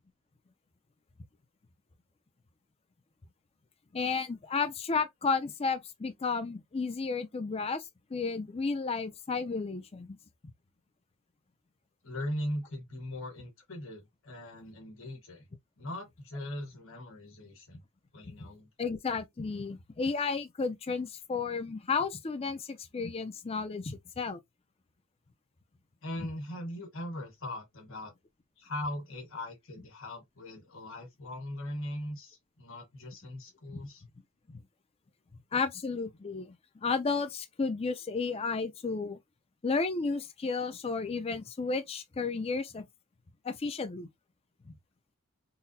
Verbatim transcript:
And abstract concepts become easier to grasp with real life simulations. Learning could be more intuitive and engaging, not just memorization, plain old. Exactly. A I could transform how students experience knowledge itself. And have you ever thought about how A I could help with lifelong learnings, not just in schools? Absolutely. Adults could use A I to learn new skills or even switch careers eff- efficiently.